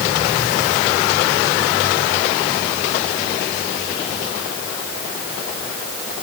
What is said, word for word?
(no speech)